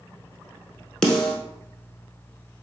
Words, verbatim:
(no speech)